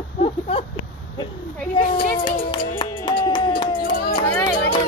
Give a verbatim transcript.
Are you getting dizzy?